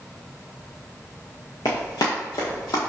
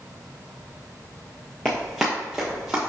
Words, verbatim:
(no speech)